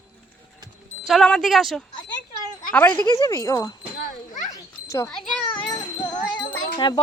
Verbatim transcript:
চলো আমার দিকে আসো। আবার এদিকে যাবি? ও চ হ্যাঁ।